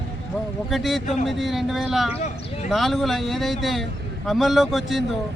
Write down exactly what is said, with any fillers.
ఒకటి తొమ్మిది రెండు వేల నాలుగులో ఏదైతే అమల్లోకి వచ్చిందో